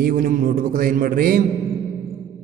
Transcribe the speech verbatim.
ನೀವು ನಿಮ್ಮ ನೋಟ್ಬುಕ್ದಾಗ ಏನು ಮಾಡಿರಿ